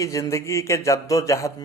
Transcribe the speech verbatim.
जिंदगी के जद्दोजहद